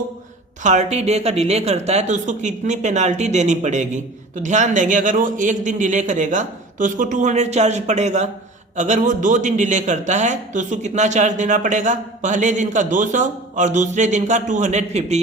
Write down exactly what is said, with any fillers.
Thirty day का delay करता है तो उसको कितनी पेनाल्टी देनी पड़ेगी। तो ध्यान देंगे, अगर वो एक दिन डिले करेगा तो उसको टू हंड्रेड चार्ज पड़ेगा। अगर वो दो दिन डिले करता है तो उसको कितना चार्ज देना पड़ेगा, पहले दिन का दो सौ और दूसरे दिन का टू हंड्रेड फिफ्टी।